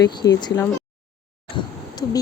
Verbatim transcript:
খেয়েছিলাম। তো